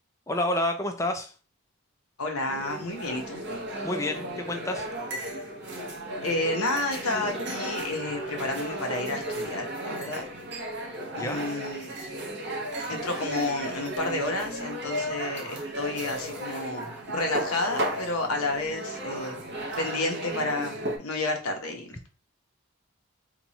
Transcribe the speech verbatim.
Hola, hola, ¿cómo estás? Hola, muy bien, ¿y tú? Muy bien, ¿qué cuentas? Eh, nada, estaba aquí eh, preparándome para ir a estudiar ahora ¿Ya? y entro como en un par de horas, entonces estoy así como relajada, pero a la vez eh, pendiente para no llegar tarde. Y